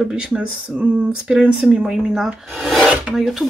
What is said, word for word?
Robiliśmy z mm, wspierającymi moimi na, na YouTube.